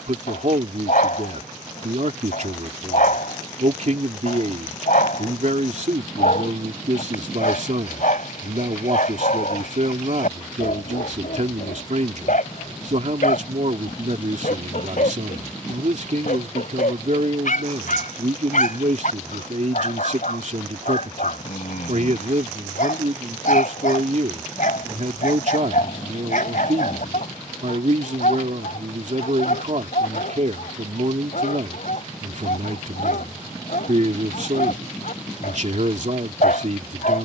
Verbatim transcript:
put the whole group to death, the Architecture Reply, O King of Beings, we very sooth we know that this is thy son, and thou wottest that we fail not in diligence in tending a stranger, so how much more with Methuselah thy son? And this king has become a very old man, weakened and wasted with age and sickness and decrepitude, for he had lived a hundred and fourscore years, and had no child, male or female, by reason whereof he was ever in caught and care from morning to night, and from night to morning. Creative slave. And Scheherazade proceeded to